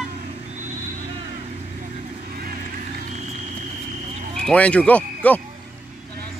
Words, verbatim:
Go, Andrew, go, go.